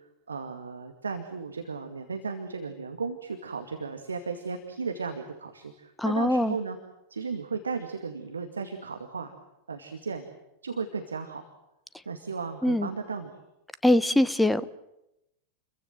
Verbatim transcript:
呃，赞助这个免费赞助这个员工去考这个 C F A、C F P 的这样的一个考试。那那个时候哦。呢，其实你会带着这个理论再去考的话，呃，实践就会更加好。那希望能嗯。帮得到你。哎，谢谢。